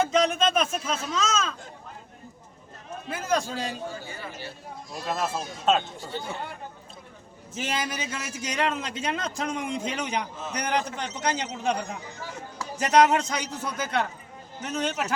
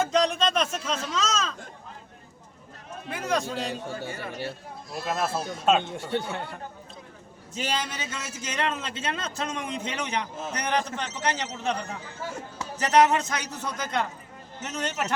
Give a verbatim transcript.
ਗੱਲ ਤਾਂ ਦੱਸ ਖਸਮਾ ਮੈਨੂੰ ਤਾਂ ਸੁਣਿਆ ਨਹੀਂ ਉਹ ਕਹਿੰਦਾ ਸੌਦਾ ਜੇ ਐ ਮੇਰੇ ਗਲੇ 'ਚ ਗੇਰਾਣ ਲੱਗ ਜਾਣ ਨਾ ਹੱਥਾਂ ਨੂੰ ਮੈਂ ਉਹੀ ਫੇਲ ਹੋ ਜਾ ਦਿਨ ਰਾਤ ਪਕਾਈਆਂ ਕੁੱਟਦਾ ਫਿਰਦਾ ਜੇ ਤਾਂ ਫਿਰ ਸਾਈ ਤੂੰ ਸੌਦੇ ਕਰ ਮੈਨੂੰ ਇਹ